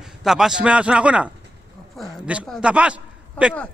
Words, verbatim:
Tapas mo na ako na. Tapas!